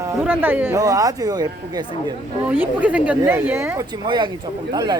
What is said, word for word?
노란 다리. 요 아주 요 예쁘게 생겼네. 어, 이쁘게 생겼네, 예, 예. 꽃이 모양이 조금 달라요.